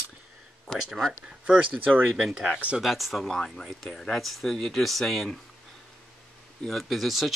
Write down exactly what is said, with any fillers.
Question mark. First, it's already been taxed, so that's the line right there. That's the, you're just saying, you know, because it's such